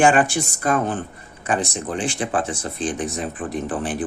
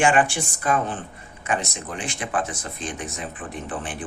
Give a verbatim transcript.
Iar acest scaun care se golește poate să fie, de exemplu, din domeniul